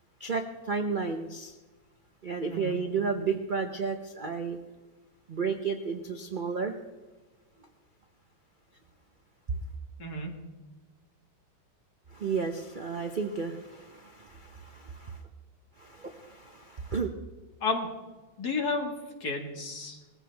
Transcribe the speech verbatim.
check timelines. And if I do have big projects, I break it into smaller. Mm-hmm. Yes, uh, I think uh, Um, do you have kids?